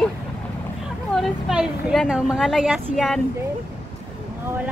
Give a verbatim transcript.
More spicy. Yan o, mga layas yan. Mga wala